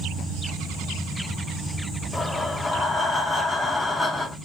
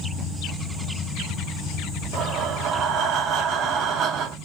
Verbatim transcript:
(no speech)